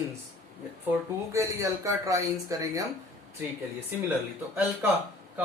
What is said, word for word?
For to के लिए Alka try इंस करेंगे हम थ्री के लिए सिमिलरली। तो अल्का